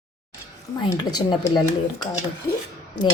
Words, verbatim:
మా ఇంట్లో చిన్నపిల్లలు లేరు కాబట్టి